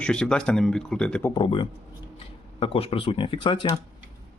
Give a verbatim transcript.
Щось і вдасться ними відкрутити, попробую. Також присутня фіксація.